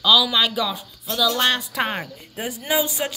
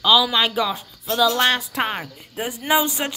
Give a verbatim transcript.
Oh my gosh, for the last time, there's no such